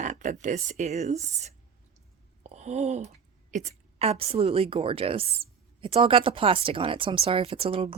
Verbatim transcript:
that this is. Oh, it's absolutely gorgeous. It's all got the plastic on it, so I'm sorry if it's a little